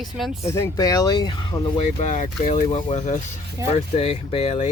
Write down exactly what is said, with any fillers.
I think Bailey on the way back. Bailey went with us. Yep. Birthday, Bailey.